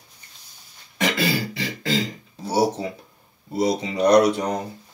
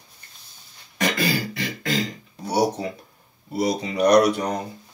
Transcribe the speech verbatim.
welcome, welcome to AutoZone.